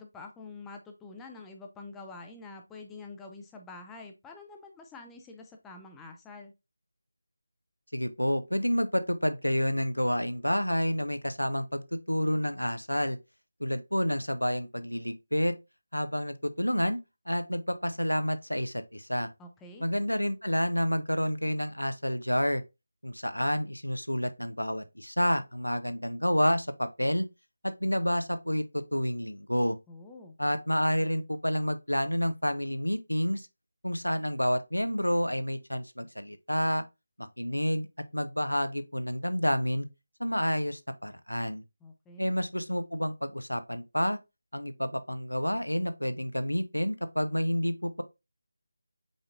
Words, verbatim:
gusto pa akong matutunan ng iba pang gawain na pwede ngang gawin sa bahay para naman masanay sila sa tamang asal. Sige po, pwedeng magpatupad kayo ng gawaing bahay na may kasamang pagtuturo ng asal, tulad po ng sabayang pagliligpit habang nagtutulungan at nagpapasalamat sa isa't isa. Okay? Maganda rin pala na magkaroon kayo ng asal jar kung saan isinusulat ng bawat isa ang magandang gawa sa papel at binabasa po ito tuwing linggo. Oh. At maaari rin po palang magplano ng family meetings kung saan ang bawat miyembro ay may chance magsalita, makinig at magbahagi po ng damdamin sa maayos na paraan. Eh, Okay? mas gusto mo po bang pag-usapan pa ang iba pa pang gawain na pwedeng gamitin kapag may hindi po pa